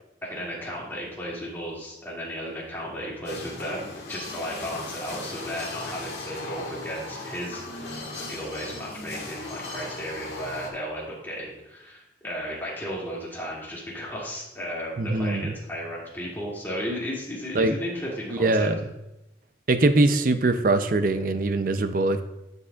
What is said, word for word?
like in an account that he plays with us, and then he has an account that he plays with them, just to like balance it out, so they're not having to go up against his skill-based matchmaking like criteria, where they'll end up getting uh, like killed loads of times just because um, mm-hmm. they're playing against higher ranked people. So it, it's, it's, it's like, an interesting concept. Yeah, it could be super frustrating and even miserable. Like,